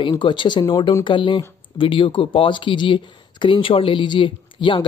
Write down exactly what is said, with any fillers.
इनको अच्छे से नोट डाउन कर लें, वीडियो को पॉज कीजिए, स्क्रीनशॉट ले लीजिए। यहाँ